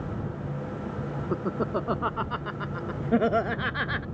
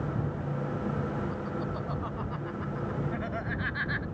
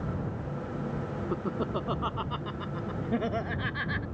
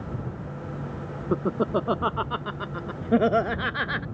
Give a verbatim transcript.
(no speech)